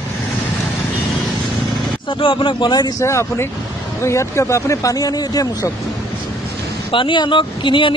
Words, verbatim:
ৰাস্তাটো আপোনাক বনাই দিছে আপুনি ইয়াত কিয় আপুনি পানী আনি এতিয়া মুচক পানী আনক কিনি আনি